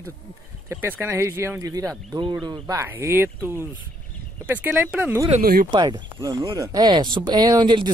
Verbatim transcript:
Você pesca na região de Viradouro, Barretos. Eu pesquei lá em Planura, no Rio Pardo. Planura? É, é onde ele